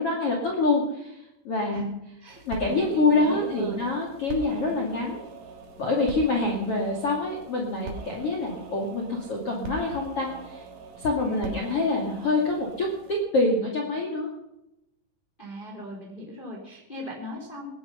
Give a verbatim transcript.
đó ngay lập tức luôn. Và mà cảm giác vui đó thì nó kéo dài rất là ngắn. Bởi vì khi mà hàng về xong ấy, mình lại cảm giác là ủa mình thật sự cần nó hay không ta? Xong rồi mình lại cảm thấy là hơi có một chút tiếc tiền ở trong ấy nữa. À, rồi mình hiểu rồi. Nghe bạn nói xong